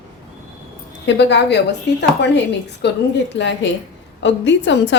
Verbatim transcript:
हे बघा व्यवस्थित आपण हे मिक्स करून घेतलं आहे. अगदी चमचा